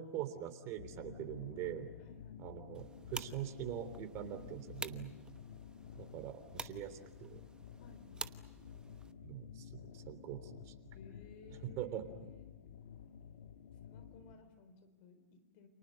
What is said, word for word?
コースが整備されてるんで、あのクッション式の床になってるんですよ、だから走りやすくて、うん、すごい最高でした。